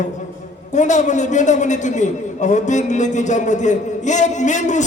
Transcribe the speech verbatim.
कोंडा म्हणे बेंडा म्हणे तुम्ही, अहो बेंगले त्याच्यामध्ये एक मेंढू